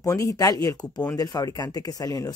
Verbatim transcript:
cupón digital y el cupón del fabricante que salió en los